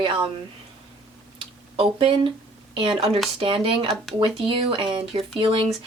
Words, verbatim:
um, open and understanding with you and your feelings